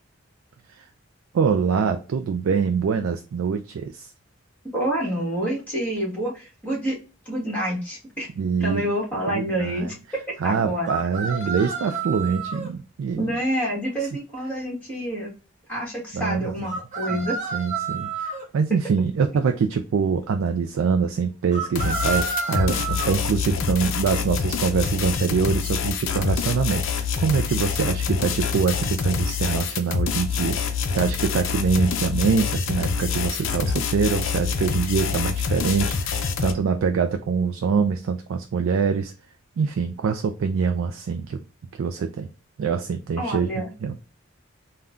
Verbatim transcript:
Olá, tudo bem? Buenas noches. Boa noite, boa, good, good night. Também E vou falar good night. inglês agora. Rapaz, o inglês está fluente e Né? De vez em quando a gente acha que dá sabe umas... alguma coisa. Sim, sim. Mas enfim, eu tava aqui, tipo, analisando, assim, pesquisando e tal, ah, até inclusive são das nossas conversas anteriores sobre, tipo, relacionamento. Como é que você acha que tá, tipo, essa questão de se relacionar hoje em dia? Você acha que tá que nem antigamente, assim, na época que você estava solteiro? Ou você acha que hoje em dia tá mais diferente? Tanto na pegada com os homens, tanto com as mulheres? Enfim, qual é a sua opinião, assim, que, que você tem? Eu, assim, tenho cheio de Olha, opinião.